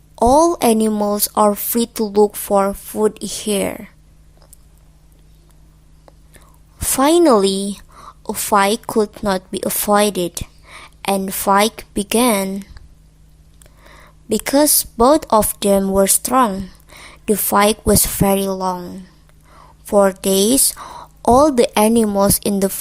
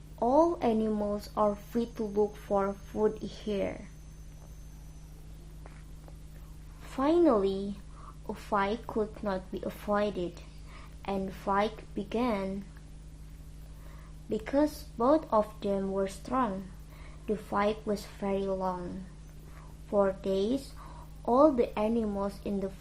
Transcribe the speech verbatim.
All animals are free to look for food here. Finally, a fight could not be avoided, and fight began. Because both of them were strong, the fight was very long. For days, all the animals in the